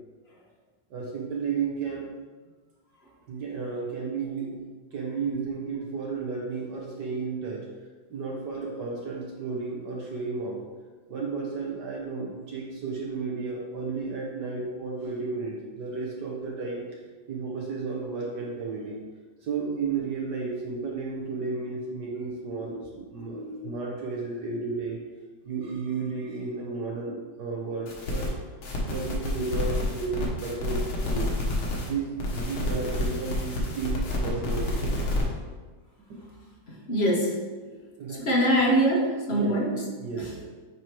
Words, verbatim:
Uh, simple living can can, uh, can be u- can be using it for learning or staying in touch, not for constant scrolling or showing off. One person I know checks social media only at night for twenty minutes. The rest of the time he focuses on work and family. So in real life, simple living today means making small, sm- smart choices every day. You you live in the modern uh, world. First, first you favor saving personal these these are everyone skills possible. Yes. So can I add here some Yeah. points? Yes.